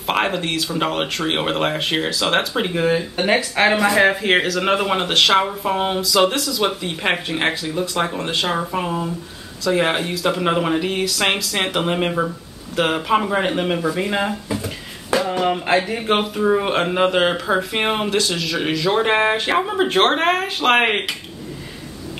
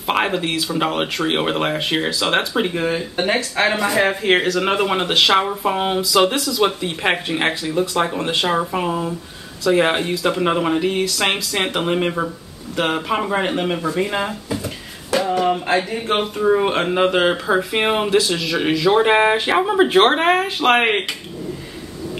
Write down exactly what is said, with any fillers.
five of these from Dollar Tree over the last year, so that's pretty good. The next item I have here is another one of the shower foams. So this is what the packaging actually looks like on the shower foam. So yeah, I used up another one of these. Same scent, the lemon ver the pomegranate lemon verbena. Um, I did go through another perfume. This is Jordache. Y'all remember Jordache? Like,